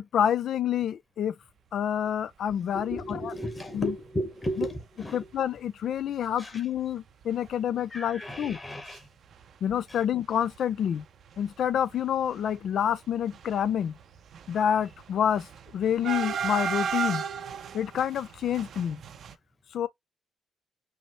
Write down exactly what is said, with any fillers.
Surprisingly, if uh, I'm very honest, mm, this discipline it really helped me in academic life too. You know, studying constantly instead of you know like last minute cramming. That was really my routine. It kind of changed me. So